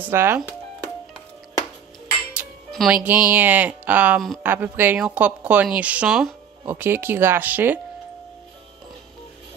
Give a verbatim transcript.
la. Moi gagne um, à peu près un cop cornichon, OK, qui raché.